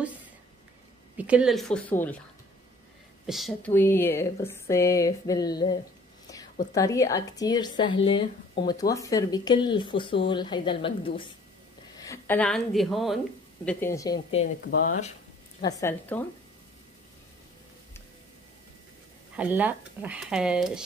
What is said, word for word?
بكل الفصول، بالشتوية بالصيف بال والطريقة كتير سهلة ومتوفر بكل الفصول هيدا المكدوس. أنا عندي هون باذنجانتين كبار غسلتهم، هلا رح